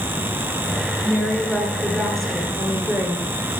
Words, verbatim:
Mary left the basket on the grave.